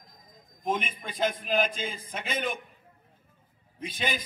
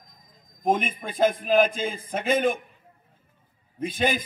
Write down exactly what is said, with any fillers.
police प्रशासनाचे सगळे लोक, विशेष